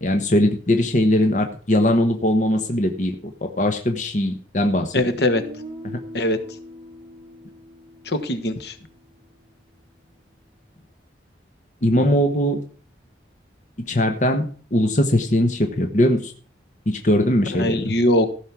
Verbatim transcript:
Yani söyledikleri şeylerin artık yalan olup olmaması bile değil. O başka bir şeyden Evet, bahsediyorlar. evet. Evet. Çok ilginç. İmamoğlu içeriden ulusa sesleniş yapıyor biliyor musun? Hiç gördün mü Ha, şeylerini? yok.